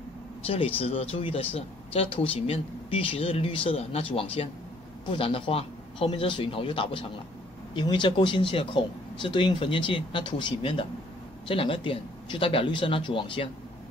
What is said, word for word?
这里值得注意的是，这个凸起面必须是绿色的那组网线，不然的话后面这水龙头就打不成了。因为这构线器的孔是对应分线器那凸起面的，这两个点就代表绿色那组网线。